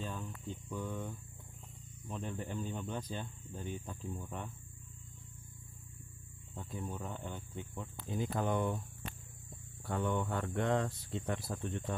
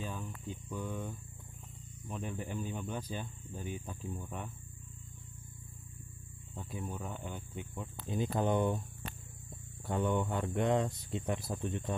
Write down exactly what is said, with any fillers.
yang tipe model D M lima belas ya, dari Takemura Takemura Electric Board. Ini kalau kalau harga sekitar satu juta